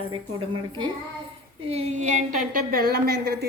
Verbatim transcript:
అవి కుడుములకి ఏంటంటే బెల్లం ఎందుకు